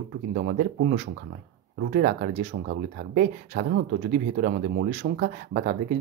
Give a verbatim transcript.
Two কিন্তু আমাদের পূর্ণ সংখ্যা নয়। রুটের আকারে যে সংখ্যাগুলি থাকবে সাধারণত যদি ভেতরে আমাদের মৌলিক সংখ্যা বা তাদেরকে